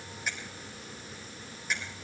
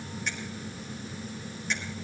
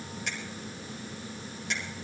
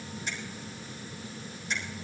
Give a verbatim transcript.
(no speech)